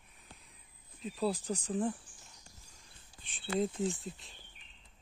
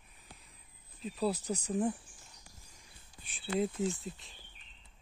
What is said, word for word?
bir postasını şuraya dizdik.